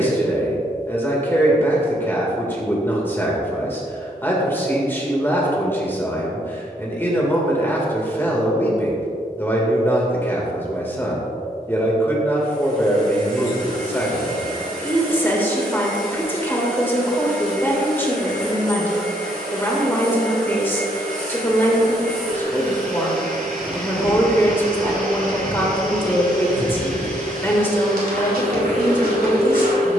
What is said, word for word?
Yesterday, as I carried back the calf which he would not sacrifice, I perceived she laughed when she saw him, and in a moment after fell a-weeping. Though I knew not the calf was my son, yet I could not forbear being moved with sacrifice. Ruth says she finds the pretty calf was in coffee better cheaper than money. The round lines in her face took a length of form, and her whole appearance was like one that God did with his. I must own